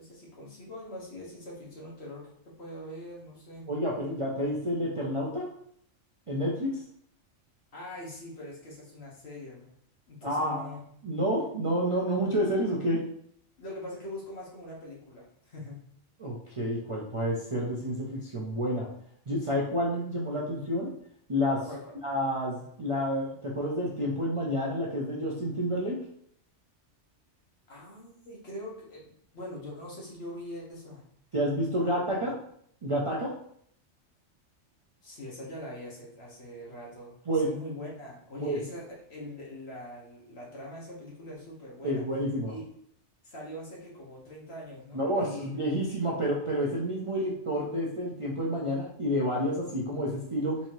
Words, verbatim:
sé si consigo algo así de ciencia ficción o terror que pueda ver, no sé. Oye, ¿ya te viste El Eternauta en Netflix? Ay, sí, pero es que esa es una serie, ¿no? Entonces, Ah, no, no, no, no mucho de series, ok. lo que pasa es que busco más como una película. Ok, ¿cuál puede ser de ciencia ficción buena? Yo- ¿Sabe cuál me llamó la atención? ¿Cuál, Las, cuál? las, la, ¿te acuerdas del Tiempo del Mañana, la que es de Justin Timberlake? Ah, y creo que, eh, bueno, yo no sé si yo vi eso. ¿Te has visto Gattaca? ¿Gataca? Sí, esa ya la vi hace, hace rato. Esa es Pues, muy buena. Oye, pues, esa, el, el- la, la trama de esa película es súper es buena. buenísimo. Y salió hace que como treinta años, ¿no? No, eso es Y, viejísima, pero, pero es el mismo director de este El Tiempo del Mañana y de varios así como ese estilo